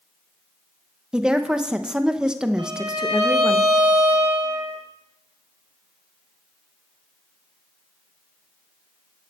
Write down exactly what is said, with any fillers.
He therefore sent some of his domestics to everyone.